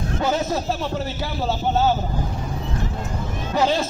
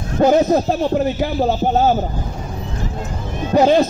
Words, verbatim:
Por eso estamos predicando la palabra. Por eso